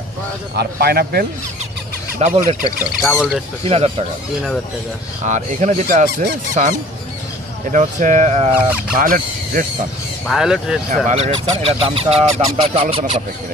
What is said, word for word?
আর pineapple double red factor double red তিন হাজার টাকা তিন হাজার টাকা। আর এখানে যেটা আছে সান, এটা হচ্ছে ভায়োলেট রেড সান ভায়োলেট রেড ভায়োলেট রেড সান, এটার দামটা দামটা একটু আলোচনা সাপেক্ষে।